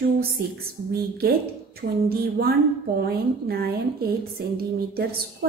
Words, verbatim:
two six. We get twenty-one point nine eight centimeters square.